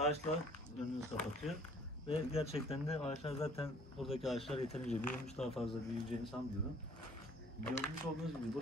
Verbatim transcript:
Ağaçlar önünü kapatıyor ve gerçekten de ağaçlar zaten buradaki ağaçlar yeterince büyümüş, daha fazla büyüyeceğini sanmıyorum. Gördüğünüz olduğunuz gibi